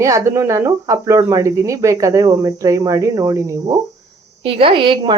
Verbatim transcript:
ಅದನ್ನು ನಾನು ಅಪ್ಲೋಡ್ ಮಾಡಿದ್ದೀನಿ, ಬೇಕಾದರೆ ಒಮ್ಮೆ ಟ್ರೈ ಮಾಡಿ ನೋಡಿ ನೀವು. ಈಗ ಹೇಗೆ